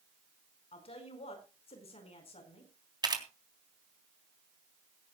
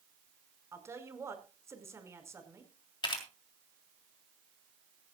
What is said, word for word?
"I'll tell you what," said the Semiad suddenly.